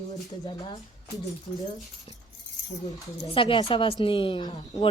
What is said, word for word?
वरत झाला तिथून पुढं सगळ्या सवासनी